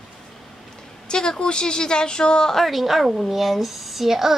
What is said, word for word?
这个故事是在说，二零二五年邪恶